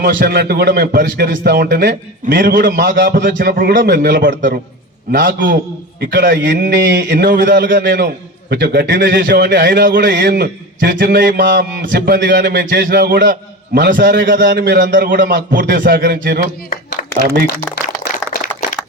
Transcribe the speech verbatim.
సమస్యలన్నిటి కూడా మేము పరిష్కరిస్తూ ఉంటేనే మీరు కూడా మాకు ఆపద వచ్చినప్పుడు కూడా మీరు నిలబడతారు. నాకు ఇక్కడ ఎన్ని ఎన్నో విధాలుగా నేను కొంచెం గట్టిగా చేసేవాడిని, అయినా కూడా ఏం చిన్న చిన్నవి మా సిబ్బంది కానీ మేము చేసినా కూడా మనసారే కదా అని మీరందరూ కూడా మాకు పూర్తిగా సహకరించారు. మీకు